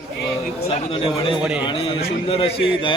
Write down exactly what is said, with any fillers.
साबुदाणे वडे आणि सुंदर अशी